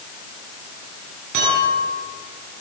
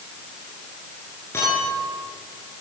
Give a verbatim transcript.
(no speech)